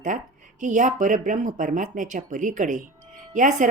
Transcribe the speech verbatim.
की या परब्रह्म परमात्म्याच्या पलीकडे या सर्व